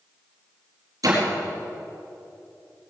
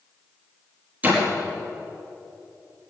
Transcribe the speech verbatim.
(no speech)